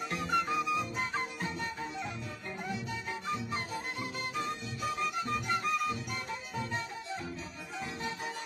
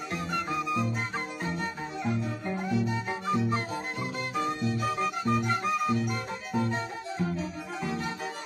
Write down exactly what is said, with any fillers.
(no speech)